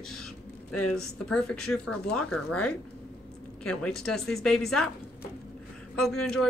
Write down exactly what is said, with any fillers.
is the perfect shoe for a blogger, right? Can't wait to test these babies out. Hope you enjoy.